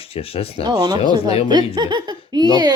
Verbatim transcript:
szesnaście, no, o, znajome liczby. No.